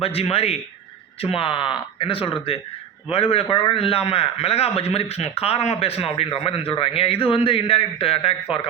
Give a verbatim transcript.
பஜ்ஜி மாதிரி சும்மா என்ன சொல்கிறது வலுவில குழவன்னு இல்லாமல் மிளகா பஜ்ஜி மாதிரி சும்மா காரமாக பேசணும் அப்படின்ற மாதிரி சொல்கிறாங்க. இது வந்து இன்டைரக்ட் அட்டாக் ஃபார்